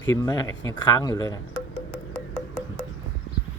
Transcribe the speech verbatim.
พิมพ์แม่ยังค้างอยู่เลยนะ